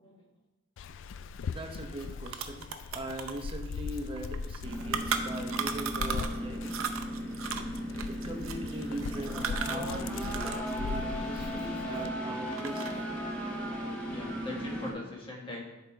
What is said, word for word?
That's a great question. I recently read Seagate by Yuval Noah Harari. It completely reframed how I think about human history and our place in it. Yeah, thank you for the session time.